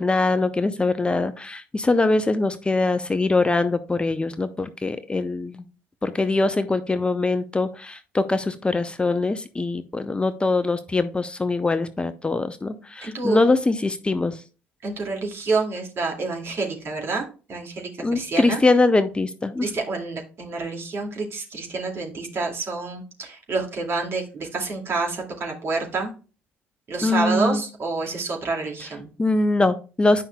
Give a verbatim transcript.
nada, no quieren saber nada. Y solo a veces nos queda seguir orando por ellos, ¿no? Porque el, porque Dios en cualquier momento toca sus corazones y bueno, no todos los tiempos son iguales para todos, ¿no? En No tu, nos insistimos. en tu religión es la evangélica, ¿verdad? Evangélica Mm, cristiana. Cristiana adventista. Mm. Cristia- bueno, en la, en la religión cris- cristiana adventista son los que van de, de casa en casa, tocan la puerta los Mm, sábados, o esa es otra religión. no, los